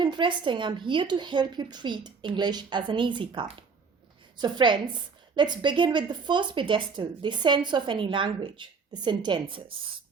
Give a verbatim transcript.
Interesting, I'm here to help you treat English as an easy cup. So friends, let's begin with the first pedestal, the sense of any language, the sentences.